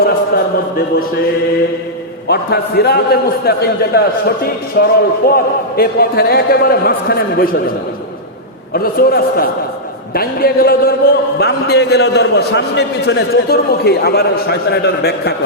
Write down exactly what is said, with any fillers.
রাস্তার মধ্যে বসে, অর্থাৎ সিরাতে মুস্তাকিম যেটা সঠিক সরল পথ, এই পথের একেবারে মাঝখানে আমি বসে দিলাম। অর্থাৎ চৌরাস্তা, ডান দিয়ে গেলেও ধরবো, বাম দিয়ে গেলেও ধরবো, সামনে পিছনে চতুর্মুখী। আবার শয়তান এটার ব্যাখ্যা